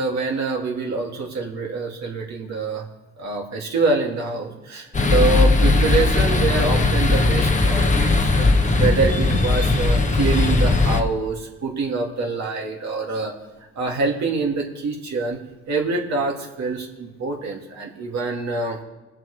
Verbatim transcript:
Uh, when uh, we will also celebrate uh, celebrating the uh, festival in the house, the preparation were often the best part. Whether it was uh, cleaning the house, putting up the light, or uh, uh, helping in the kitchen, every task feels important, and even. Uh,